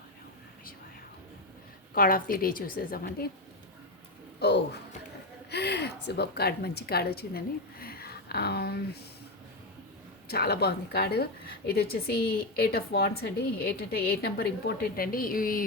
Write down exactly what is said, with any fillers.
Card of the day చూసేసామండి. Oh super card, మంచి card వచ్చిందండి. చాలా బాగుంది కార్డు. ఇది వచ్చేసి ఎయిట్ ఆఫ్ వాండ్స్ అండి. ఎయిట్ అంటే ఎయిట్ నెంబర్ ఇంపార్టెంట్ అండి. ఈ